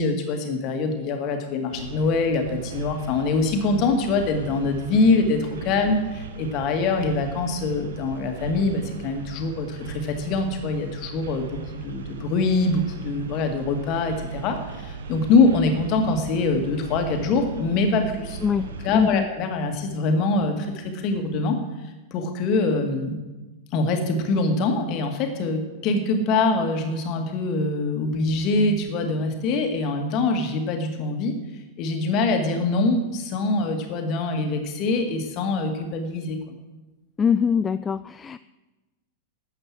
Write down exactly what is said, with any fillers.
Tu vois, c'est une période où il y a voilà, tous les marchés de Noël, la patinoire. Enfin, on est aussi content, tu vois, d'être dans notre ville, d'être au calme. Et par ailleurs, les vacances dans la famille, bah, c'est quand même toujours très, très fatigant, tu vois. Il y a toujours beaucoup de, de bruit, beaucoup de, voilà, de repas, et cetera. Donc nous, on est content quand c'est deux, trois, quatre jours, mais pas plus. Oui. Là, voilà, la mère, elle insiste vraiment très, très, très lourdement pour que... Euh, on reste plus longtemps et en fait, euh, quelque part, euh, je me sens un peu euh, obligée, tu vois, de rester et en même temps, j'ai pas du tout envie et j'ai du mal à dire non sans, euh, tu vois, d'un, les vexer et sans euh, culpabiliser, quoi. Mmh, d'accord.